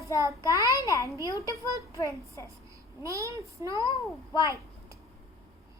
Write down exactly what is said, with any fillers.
was a kind and beautiful princess named Snow White.